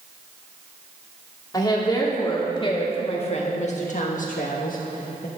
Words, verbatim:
I have therefore prepared for my friend Mister Thomas Travers